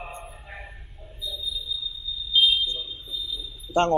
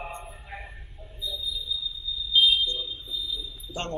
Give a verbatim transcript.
Chúng ta ngồi